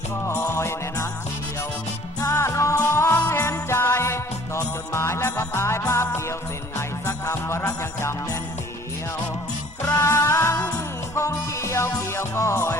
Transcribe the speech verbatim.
คอยในน้ำเดียวถ้าน้องเห็นใจตอบจดหมายและก็ตายภาพเดียวเซ็นให้สักคำว่ารักยังจำแน่นเดียวครั้งคงเกี่ยวเกี่ยวก้อย